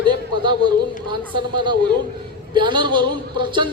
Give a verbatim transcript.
पदावरून मानसन्मानावरून बॅनरवरून प्रचंड